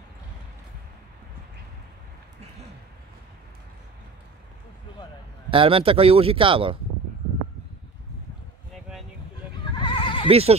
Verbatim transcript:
Elmentek a Józsikával? Biztos